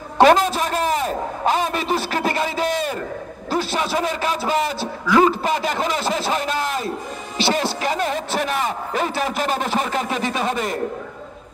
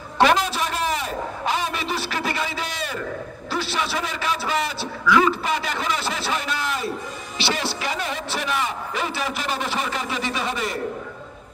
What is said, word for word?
কোন জায়গায় আওয়ামী দুষ্কৃতিকারীদের দুঃশাসনের কাজবাজ লুটপাট এখনো শেষ হয় নাই, শেষ কেন হচ্ছে না এইটার জবাব সরকারকে দিতে হবে।